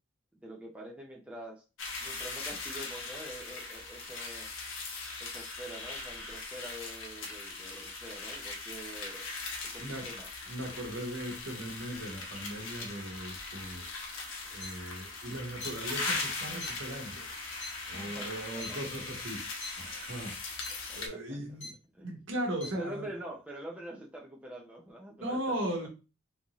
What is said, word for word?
de lo que parece mientras, mientras no castiguemos, ¿no? E, e, e, ese, esa esfera, ¿no? Esa microesfera de, de, de lo que sea, ¿no? Cualquier, me, me acordé de hecho también de la pandemia de este, eh, y la naturaleza se está recuperando, eh, cosas así. Ah, y, claro, o sea... Pero el hombre no, pero el hombre no se está recuperando. No,